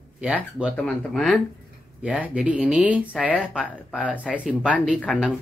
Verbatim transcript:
ya buat teman-teman ya. Jadi ini saya pak, pak saya simpan di kandang